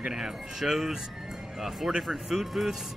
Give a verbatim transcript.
We're gonna have shows, uh, four different food booths,